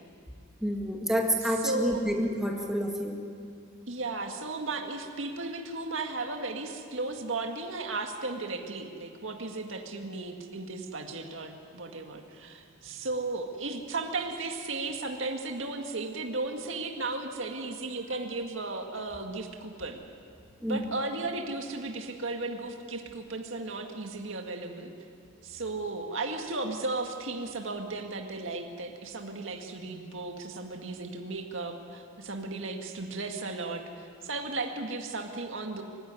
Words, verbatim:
Mhm. That's actually So very thoughtful of you. yeah, so my if people with whom I have a very s- close bonding, I ask them directly, like, what is it that you need in this budget or whatever. So if sometimes they say, sometimes they don't say. If they don't say it now, it's very easy. You can give a, a gift coupon. But earlier it used to be difficult when gift gift coupons were not easily available. So I used to observe things about them that they like. That if somebody likes to read books, or somebody is into makeup, or somebody likes to dress a lot, so I would like to give something on